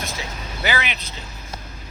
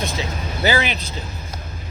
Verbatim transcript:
Interesting. Very interesting.